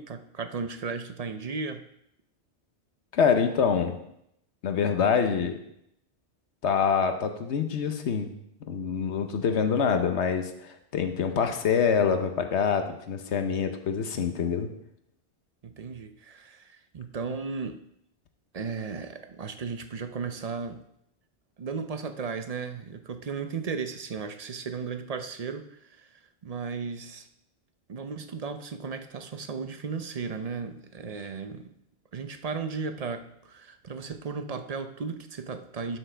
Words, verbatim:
cartão de crédito tá em dia? Cara, então, na verdade, tá, tá tudo em dia, sim. Não, não tô devendo nada, mas tem, tem um parcela pra pagar, tem financiamento, coisa assim, entendeu? Entendi. Então, é, acho que a gente podia começar dando um passo atrás, né? Eu, eu tenho muito interesse, assim, eu acho que você seria um grande parceiro, mas vamos estudar assim, como é que está a sua saúde financeira, né? É, a gente para um dia para para você pôr no papel tudo que você está tá tá aí